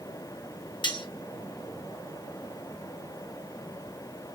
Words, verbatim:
(no speech)